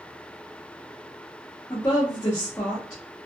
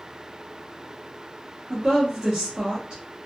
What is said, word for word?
Above this spot